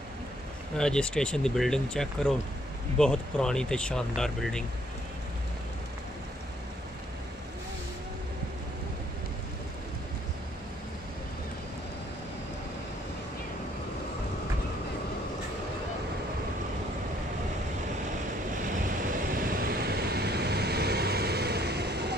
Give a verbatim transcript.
जी station की building check करो, बहुत पुरानी ते शानदार बिल्डिंग।